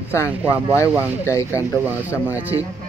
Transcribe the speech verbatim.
สร้างความไว้วางใจกันระหว่างสมาชิก